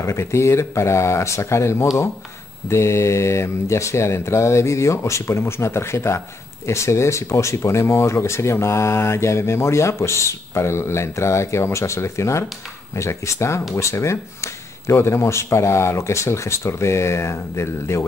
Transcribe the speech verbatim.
repetir, para sacar el modo de ya sea de entrada de vídeo, o si ponemos una tarjeta ese de, o si ponemos lo que sería una llave de memoria, pues para la entrada que vamos a seleccionar, veis aquí está, U S B. Luego tenemos para lo que es el gestor de, de, de